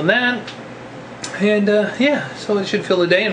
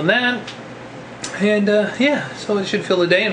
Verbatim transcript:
on that. And uh, yeah, so it should fill the day.